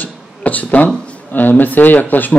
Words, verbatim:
açıdan e, meseleye yaklaşma